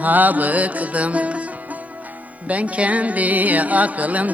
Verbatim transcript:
Ha bıktım ben kendi aklım